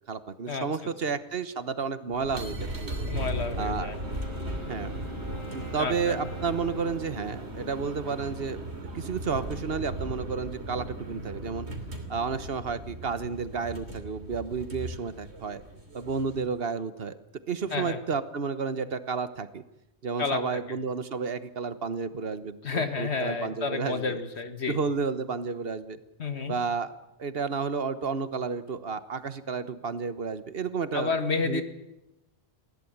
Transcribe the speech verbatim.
খারাপ না। কিন্তু আচ্ছা, সমস্যা হচ্ছে আচ্ছা। একটাই সাদাটা অনেক ময়লা হয়ে যায় ধুলে। ময়লা আ হয়ে যায়। হ্যাঁ। তবে আচ্ছা। আপনার মনে করেন যে হ্যাঁ, এটা বলতে পারেন যে কিছু, কিছু occasionally আপনার মনে করেন যে কালারটা একটু ভিন্ন থাকে। যেমন আ অনেক সময় হয় কি কাজিনদের গায়ে হলুদ থাকে, ও বিয়া বি বিয়ের সময় থাক হয় বা বন্ধুদেরও গায়ে হলুদ হয়। তো এসব হ্যাঁ, সময় হ্যাঁ। কিন্তু আপনি মনে করেন যে একটা কালার থাকে। যেমন কালার সবাই থাকে। বন্ধু-বান্ধব সবাই একই কালার পাঞ্জাবি পরে আসবে, হ হ্যাঁ, হ্যাঁ, হলুদ হ্যাঁ। কালার এটা তো পাঞ্জাবি অনেক পরে আসবে। মজার বিষয়। জি। একটু হলদে, হলদে পাঞ্জাবি পরে আসবে। হু, হু। বা এটা না হলেও একটু অন্য কালারের একটু আ আকাশি কালারের একটু পাঞ্জাবি পরে আসবে। এরকম একটা আবার মেহেদী